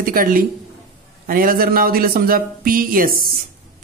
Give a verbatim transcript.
ती काढली आणि याला जर नाव दिलं समजा पी एस